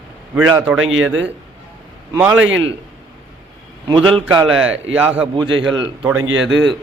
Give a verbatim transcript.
விழா தொடங்கியது. மாலையில் முதல் கால யாக பூஜைகள் தொடங்கியது.